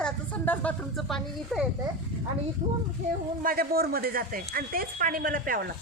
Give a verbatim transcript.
त्याचं संडास बाथरूमचं पाणी इथं येतंय आणि इथून हे होऊन माझ्या बोरमध्ये जातंय आणि तेच पाणी मला प्यावं लागतं.